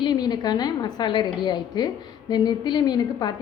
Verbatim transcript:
நெத்திலி மீனுக்கான மசாலா ரெடி ஆயிட்டு. இந்த நெத்திலி மீனுக்கு பார்த்து